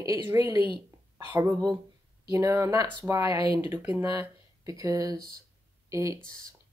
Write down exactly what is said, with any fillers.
It's really horrible, you know, and that's why I ended up in there, because it's